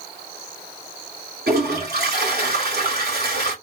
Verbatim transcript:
(no speech)